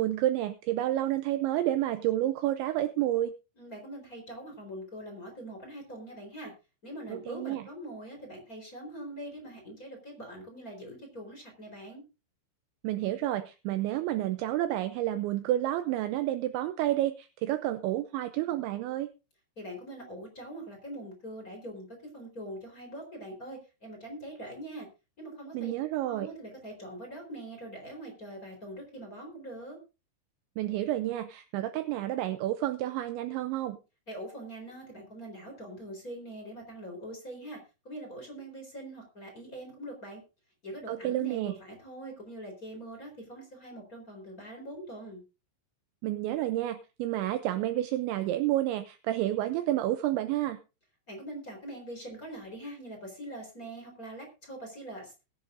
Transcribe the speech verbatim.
Mùn cưa nè, thì bao lâu nên thay mới để mà chuồng luôn khô ráo và ít mùi? Ừm, bạn cũng nên thay trấu hoặc là mùn cưa là mỗi từ một đến hai tuần nha bạn ha. Nếu mà nền Ok ướt và nó nha. có mùi á, thì bạn thay sớm hơn đi để mà hạn chế được cái bệnh cũng như là giữ cho chuồng nó sạch nè bạn. Mình hiểu rồi, mà nếu mà nền trấu đó bạn hay là mùn cưa lót nền nó đem đi bón cây đi thì có cần ủ hoai trước không bạn ơi? Thì bạn cũng nên là ủ trấu hoặc là cái mùn cưa đã dùng với cái phân chuồng cho hai bớt đi bạn ơi, để mà tránh cháy rễ nha. Nếu mà không có thời Mình gian nhớ bón á, rồi, thì bạn có thể trộn với đất nè, rồi để ở ngoài trời vài tuần trước khi mà bón cũng được. mình hiểu rồi nha. Mà có cách nào đó bạn ủ phân cho hoai nhanh hơn không? Để ủ phần nhanh á, thì bạn cũng nên đảo trộn thường xuyên nè để mà tăng lượng oxy ha, cũng như là bổ sung men vi sinh hoặc là i em cũng được bạn. Giữ cái độ Ok ẩm luôn nè nè, vừa phải thôi, cũng như là che mưa đó thì phân nó sẽ hoai mục trong vòng từ ba đến bốn tuần. mình nhớ rồi nha. Nhưng mà chọn men vi sinh nào dễ mua nè và hiệu quả nhất để mà ủ phân bạn ha? Bạn cũng nên chọn cái men vi sinh có lợi đi ha, như là Bacillus nè hoặc là Lactobacillus.